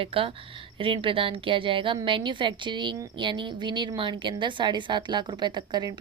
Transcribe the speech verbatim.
का ऋण प्रदान किया जाएगा। मैन्युफैक्चरिंग यानी विनिर्माण के अंदर साढ़े सात लाख रुपए तक का ऋण